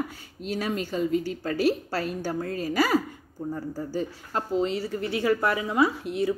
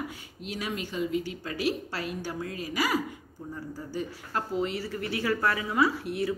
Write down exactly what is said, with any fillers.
இனமிகல் விதிப்படி பைந்தமிழ் என புணர்ந்தது. அப்போ இதுக்கு விதிகள் பாருங்கம்மா. இரு